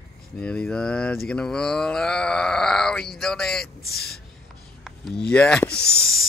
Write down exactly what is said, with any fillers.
It's nearly there. Is he going to roll? Oh, he's done it. Yes.